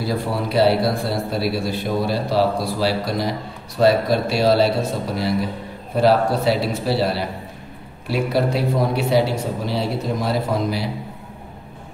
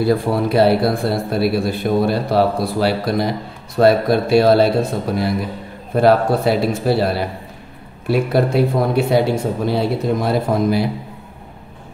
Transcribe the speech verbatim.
जब फ़ोन के आइकन्स हैं इस तरीके से शो हो रहे हैं तो आपको स्वाइप करना है। स्वाइप करते ही वाला आइकन्स ओपन हो आएंगे। फिर आपको सेटिंग्स पे जाना है। क्लिक करते ही फ़ोन की सेटिंग्स ओपन हो आएगी तो हमारे फ़ोन में